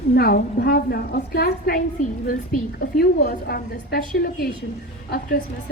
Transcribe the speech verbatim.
Now, Bhavna of class nine C will speak a few words on the special occasion of Christmas